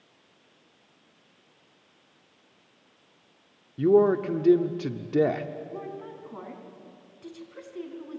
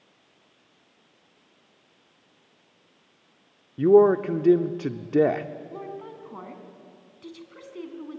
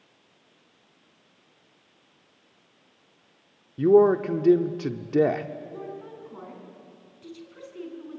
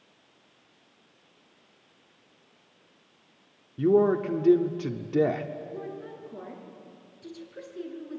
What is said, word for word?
You are condemned to death. Lord Buckcourt, did you perceive who was